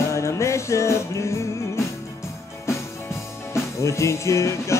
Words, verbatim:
I'm Mister Blue. Oh, since you got